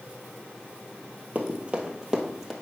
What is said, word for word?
(no speech)